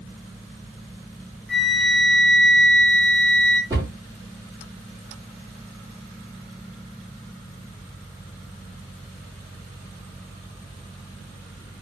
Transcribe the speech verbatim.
(no speech)